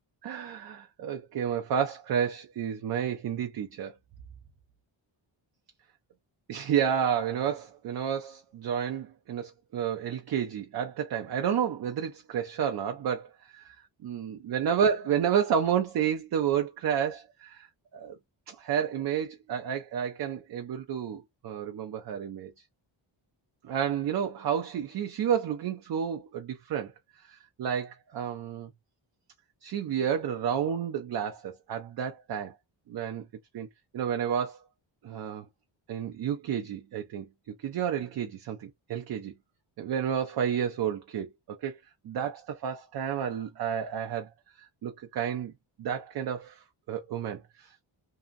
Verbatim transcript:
Okay, my first crush is my Hindi teacher. Yeah, when I was when I was joined in a s- uh, L K G at the time, I don't know whether it's crush or not, but mm, whenever whenever someone says the word crash, uh, her image, I, I I can able to uh, remember her image, and you know how she she she was looking so uh, different, like um she weared round glasses at that time when it's been you know when I was uh, in U K G, I think U K G or L K G, something L K G, when I was five years old kid. Okay, that's the first time I I, I had look a kind that kind of uh, woman.